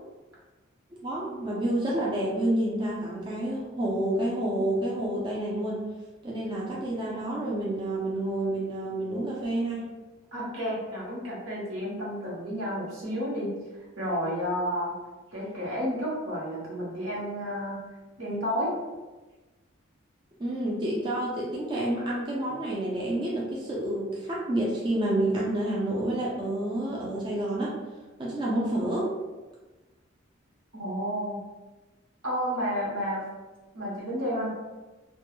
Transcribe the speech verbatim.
Đó, mà view rất là đẹp, view nhìn ra thẳng cái hồ cái hồ cái hồ Tây này luôn, cho nên là chắc đi ra đó rồi mình à, mình ngồi mình à, mình uống cà phê ha. Ok, rồi uống cà phê chị em tâm tình với nhau một xíu đi. Rồi ờ, kể kể một chút rồi tụi mình đi ăn ờ, đi ăn tối. Ừ, chị cho chị tính cho em ăn cái món này này để em biết được cái sự khác biệt khi mà mình ăn ở Hà Nội với lại ở ở Sài Gòn á, đó chính là món phở. Ồ, ờ mà mà mà chị tính cho em ăn